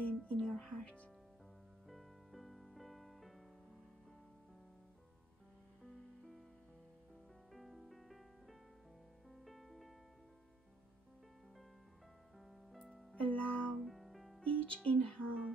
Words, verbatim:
in your heart. Allow each inhale